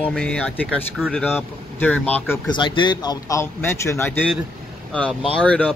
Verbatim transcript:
me. I think I screwed it up during mock-up because I did, I'll, I'll mention, I did uh, mar it up